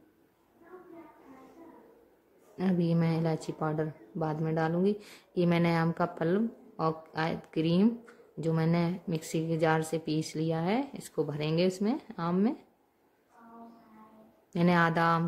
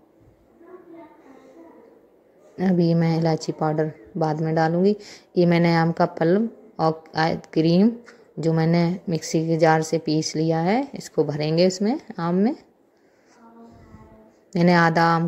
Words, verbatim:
अभी मैं इलायची पाउडर बाद में डालूँगी। ये मैंने आम का पल्प और क्रीम जो मैंने मिक्सी के जार से पीस लिया है, इसको भरेंगे इसमें आम में। मैंने आधा आम